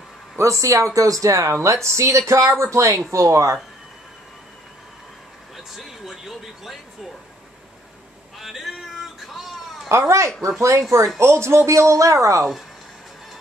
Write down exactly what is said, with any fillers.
We'll see how it goes down. Let's see the card we're playing for. Let's see what you'll be playing for. A new car! Alright, we're playing for an Oldsmobile Alero.